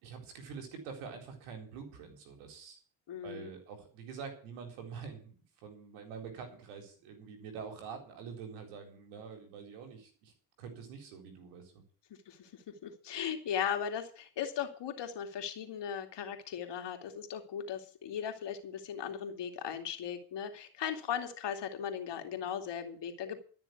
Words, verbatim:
Ich habe das Gefühl, es gibt dafür einfach keinen Blueprint, so dass Mhm. weil auch, wie gesagt, niemand von meinen von mei meinem Bekanntenkreis irgendwie mir da auch raten. Alle würden halt sagen: „Na, weiß ich auch nicht. Ich könnte es nicht so wie du“, weißt du? Ja, aber das ist doch gut, dass man verschiedene Charaktere hat. Es ist doch gut, dass jeder vielleicht 'n bisschen anderen Weg einschlägt, ne? Kein Freundeskreis hat immer den ga genau selben Weg. Da gibt